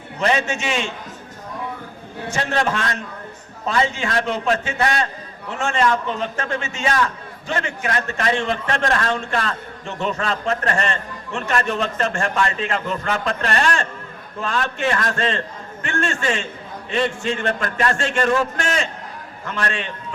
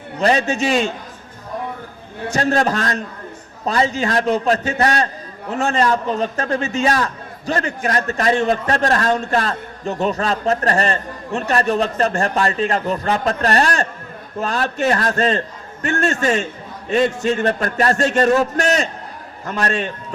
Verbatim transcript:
वैद्य जी चंद्रभान पाल जी यहाँ पे उपस्थित है। उन्होंने आपको वक्तव्य भी दिया, जो भी क्रांतिकारी वक्तव्य रहा उनका जो घोषणा पत्र है, उनका जो वक्तव्य है पार्टी का घोषणा पत्र है। तो आपके यहाँ से दिल्ली से एक सीट में प्रत्याशी के रूप में हमारे